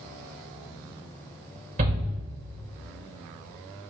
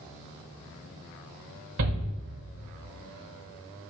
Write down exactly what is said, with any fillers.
(no speech)